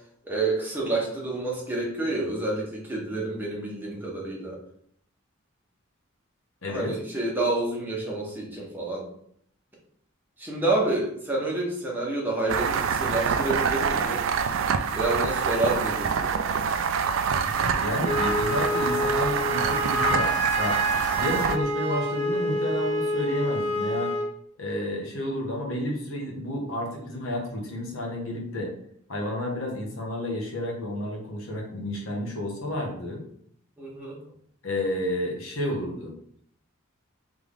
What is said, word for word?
Eee, kısırlaştırılması gerekiyor ya, özellikle kedilerin benim bildiğim kadarıyla. Evet. Hani şey, daha uzun yaşaması için falan. Şimdi abi sen öyle bir senaryoda hayvanı kısırlaştırabilir miydin? Veya buna sorar mıydın? Yani e, zaten insanlar bu konuda bilmiyorlar. Mesela yarın konuşmaya başladığında muhtemelen bunu söyleyemezdim. Veya e, şey olurdu ama belli bir süre bu artık bizim hayat rutinimiz haline gelip de hayvanlar biraz insanlarla yaşayarak ve onlarla konuşarak bilinçlenmiş olsalardı Hı hı. e, şey olurdu.